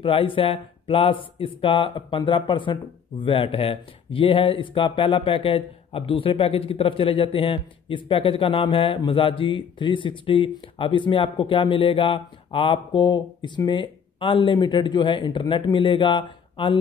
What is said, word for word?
Price है plus इसका पंद्रह परसेंट वैट है। ये है इसका पहला पैकेज। अब दूसरे पैकेज की तरफ चले जाते हैं। इस पैकेज का नाम है मजाजी थ्री सिक्सटी। अब इसमें आपको क्या मिलेगा, आपको इसमें अनलिमिटेड जो है इंटरनेट मिलेगा,